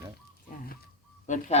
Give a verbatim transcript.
จ้ะเพิ่นค่ะ